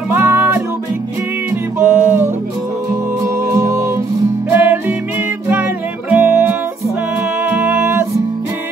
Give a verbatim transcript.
Mário Biquíni Bordo, ele me traz lembranças.